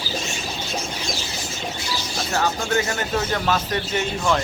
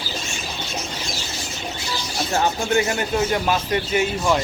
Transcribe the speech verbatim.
আচ্ছা, আপনাদের এখানে তো ওই যে মাছের যে ই হয়